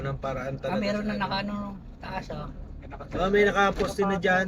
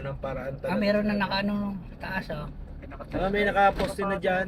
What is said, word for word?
ng paraan talaga. Ah, meron na naka ano, taas oh. Ah, may nakaposte na dyan.